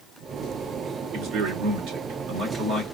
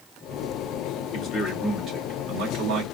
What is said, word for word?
He was very rheumatic and liked to lie